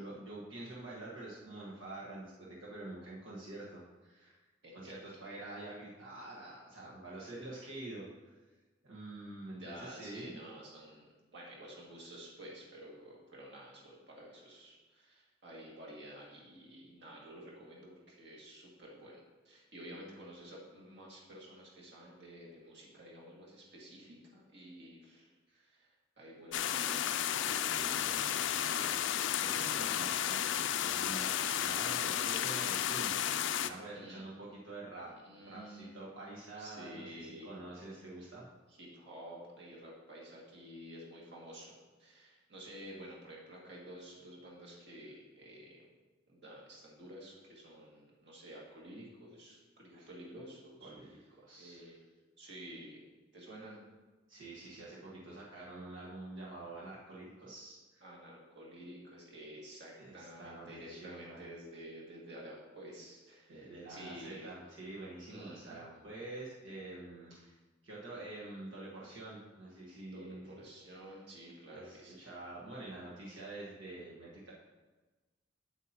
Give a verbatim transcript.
Yo, yo pienso en bailar, pero es como en farra, en discoteca, pero nunca en concierto. Conciertos para ir allá a gritar, a- o sea, a los, los que he ido. Mm, entonces Ya, sí, sí. no, son, bueno, igual son gustos, pues, pero, pero nada, eso, para eso es- hay variedad y nada, yo lo recomiendo porque es súper bueno. Y obviamente conoces a más personas que saben de, de música, digamos, más específica y ahí vuelve la nota. No, nada, yo creo que de Tune. Estaba por ahí escuchando un Mm, poquito de rap, rapcito mm, paisa, no sé si sí, conoces, ¿te gusta? hip hop y rap paisa aquí es muy famoso. No sé, bueno, por ejemplo, acá hay dos, dos bandas que eh, da- están duras, que son, no sé, Alcohólicos, Cri- Peligrosos. Alcohólicos. eh, sí, ¿te suenan? Sí, sí, sí, hace poquito sacaron un álbum llamado Anarcolíricos. Anarcolíricos, Está exactamente, re directamente chimba. desde, desde Aranjuez. De, de la Sí, Z, sí, buenísimo. Está ujú, Aranjuez. em, ¿qué otro? Em, Doble Porción. No sé doble si porción, sí, claro has que sí. escuchado. Bueno, y la noticia desde Métrica